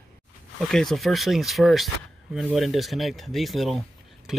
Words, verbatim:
Okay, so first things first, we're gonna go ahead and disconnect these little